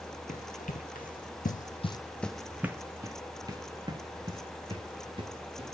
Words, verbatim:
(no speech)